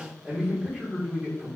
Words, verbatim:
And we can picture her doing it